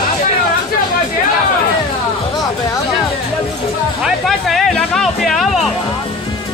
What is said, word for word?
哎，拍谁？来靠边好不？